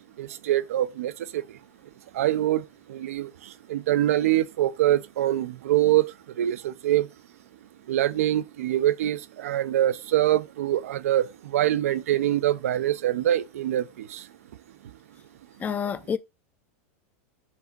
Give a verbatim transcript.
instead of necessity. I would live internally focus on growth, relationship, learning, creativity, and uh, serve to others while maintaining the balance and the inner peace. Uh, it